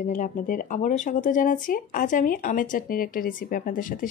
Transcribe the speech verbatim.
চ্যানেলে আপনাদের আবারও স্বাগত জানাচ্ছি। আজ আমি আমের চাটনির একটা রেসিপি আপনাদের সাথে